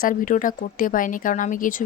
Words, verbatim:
আর ভিডিওটা করতে পারিনি কারণ আমি কিছু